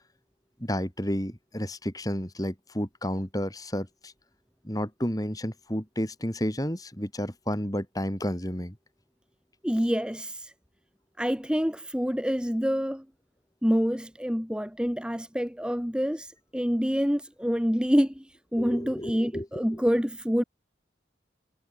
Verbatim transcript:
Dietary restrictions like food counter serves, not to mention food tasting sessions, which are fun but time consuming. Yes, I think food is the most important aspect of this. Indians only want to eat good food